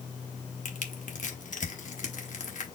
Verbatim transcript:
(no speech)